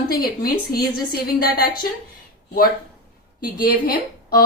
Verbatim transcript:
something, it means he is receiving that action. What? He gave him a